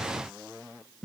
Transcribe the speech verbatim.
(no speech)